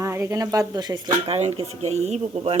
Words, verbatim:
আর এখানে ভাত বসাইছিলাম, কারেন্ট গেছে গিয়া। এই ভগবান,